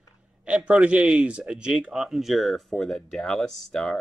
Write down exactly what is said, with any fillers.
And Proteges, Jake Ottinger for the Dallas Stars.